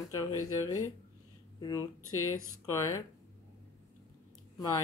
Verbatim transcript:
হয়ে যাবে root three square